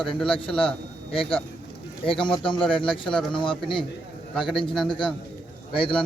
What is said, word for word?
రెండు లక్షల ఏక ఏక మొత్తంలో రెండు లక్షల రుణమాఫీని ప్రకటించినందుకు రైతులందరూ